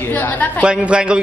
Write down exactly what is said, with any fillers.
Người ta phải... Của anh, của anh có